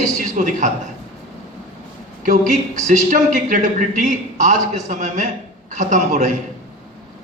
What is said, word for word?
इस चीज को दिखाता है, क्योंकि सिस्टम की क्रेडिबिलिटी आज के समय में खत्म हो रही है।